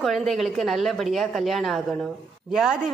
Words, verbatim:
குழந்தைகளுக்கு நல்லபடியா கல்யாணம் ஆகணும். வியாதி